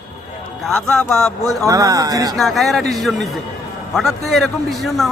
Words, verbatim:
গাঁজা বা অন্যান্য জিনিস না খায় এরা ডিসিশন নিচ্ছে, হঠাৎ করে এরকম ডিসিশন না